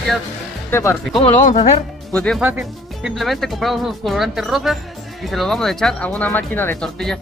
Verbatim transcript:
de Barbie. ¿Cómo lo vamos a hacer? Pues bien fácil, simplemente compramos unos colorantes rosas y se los vamos a echar a una máquina de tortillas.